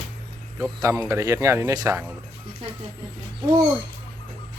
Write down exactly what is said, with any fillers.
จบตำก็ได้เฮ็ดงานอยู่ในสร้างโอ้ย